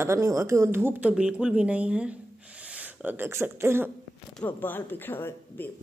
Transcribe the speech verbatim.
ज़्यादा नहीं हुआ कि वो धूप तो बिल्कुल भी नहीं है, और देख सकते हैं पूरा बाल बिखरा हुआ है।